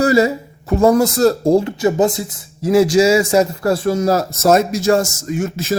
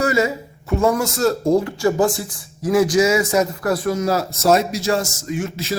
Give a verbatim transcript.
Böyle kullanması oldukça basit. Yine C E sertifikasyonuna sahip bir cihaz. Yurt dışına